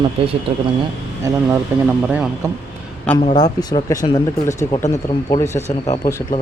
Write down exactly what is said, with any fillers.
நான் பேசிகிட்டு இருக்கிறேங்க. எல்லாம் நல்லா இருப்பீங்க நம்புகிறேன். வணக்கம். நம்மளோட office location Dindigul district Oddanchatram police ஸ்டேஷனுக்கு ஆப்போசிட்டில்